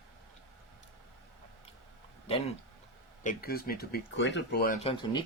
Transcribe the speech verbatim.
Then they accused me to be cradle blower and trying to nick